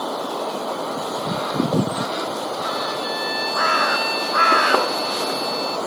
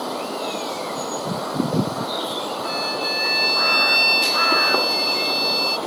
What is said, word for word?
(no speech)